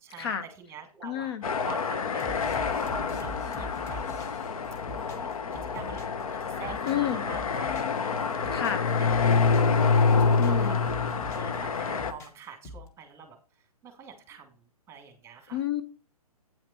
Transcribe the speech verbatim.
ใช่ ค่ะ แต่ทีเนี้ยเรอาอะ า ออืืม ม ค่ะ อืม พอมันขาดช่วงไปแล้วเราแบบไม่ค่อยอยากจะทำ อะไรอย่างเงี้ยคอื่ะ ม